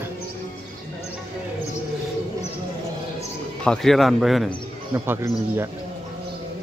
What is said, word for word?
फाख्रिया रानबाय होनो नों फाख्रि नुयिया